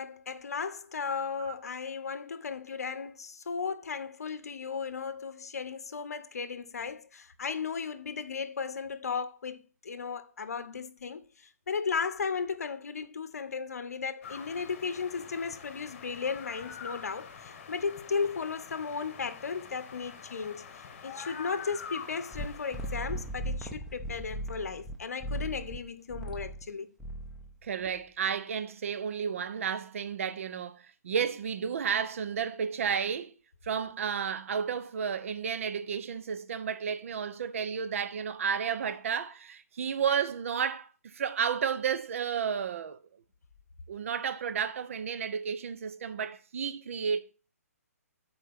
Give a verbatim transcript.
At, at last, uh, I want to conclude and so thankful to you, you know, to sharing so much great insights. I know you would be the great person to talk with, you know, about this thing. But at last, I want to conclude in two sentences only that Indian education system has produced brilliant minds, no doubt, but it still follows some own patterns that need change. It should not just prepare students for exams, but it should prepare them for life. And I couldn't agree with you more actually. Correct. I can say only one last thing that, you know, yes, we do have Sundar Pichai from uh, out of uh, Indian education system, but let me also tell you that, you know, Arya Bhatta, he was not from out of this uh, not a product of Indian education system, but he create